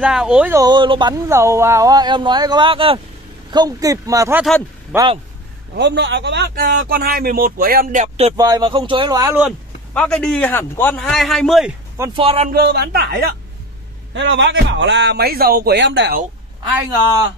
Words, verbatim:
Ra ối rồi, nó bắn dầu vào, em nói các bác không kịp mà thoát thân. Vâng, hôm nọ các bác con hai mười một của em đẹp tuyệt vời mà không chói lóa luôn. Bác ấy đi hẳn con hai hai mươi, con Ford Ranger bán tải đó. Thế là bác ấy bảo là máy dầu của em đẻo. Ai ngờ